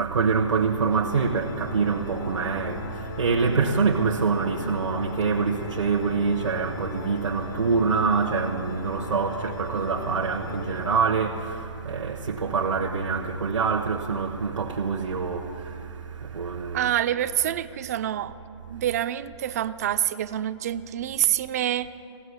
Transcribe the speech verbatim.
raccogliere un po' di informazioni per capire un po' com'è. E le persone come sono lì? Sono amichevoli, socievoli? C'è un po' di vita notturna? C'è, non lo so, c'è qualcosa da fare anche in generale? Eh, si può parlare bene anche con gli altri o sono un po' chiusi o... o... Ah, le persone qui sono veramente fantastiche, sono gentilissime,